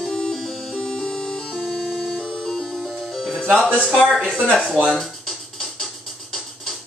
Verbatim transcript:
If it's not this car, it's the next one.